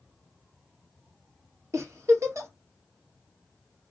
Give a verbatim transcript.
(no speech)